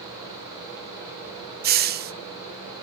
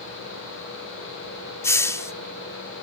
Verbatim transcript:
(no speech)